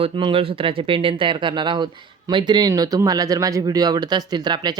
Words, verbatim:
मंगळसूत्राचे pendant तयार करणार आहोत. मैत्रिणींनो, तुम्हाला जर माझे व्हिडिओ आवडत असतील तर आपल्या